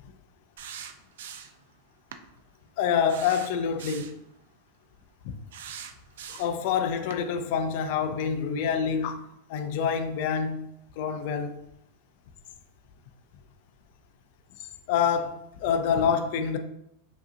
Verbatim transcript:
Yeah, absolutely. Uh, for historical function, I have been really enjoying Ben Cromwell. Uh, uh, the Lost Kingdom.